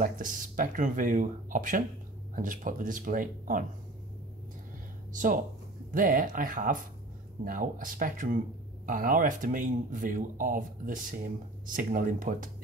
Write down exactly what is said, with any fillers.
Select the spectrum view option and just put the display on. So there I have now a spectrum, an R F domain view of the same signal input